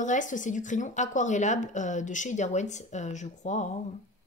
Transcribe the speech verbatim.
Le reste, c'est du crayon aquarellable euh, de chez Iderwent, euh, je crois. Hein.